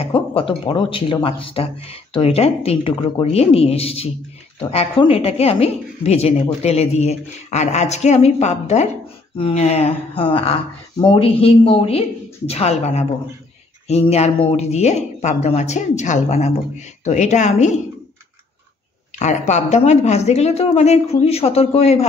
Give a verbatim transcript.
দেখো কত বড় ছিল মাছটা। তো এটা তিন টুকরো করিয়ে নিয়ে এসেছি। তো এখন এটাকে আমি ভেজে নেব তেলে দিয়ে। আর আজকে আমি পাবদার মৌরি হিং মৌরির ঝাল বানাবো, হিং আর মৌরি দিয়ে পাবদা মাছের ঝাল বানাবো। তো এটা আমি, আর পাবদা মাছ ভাজতে গেলে তো মানে খুবই সতর্ক হয়ে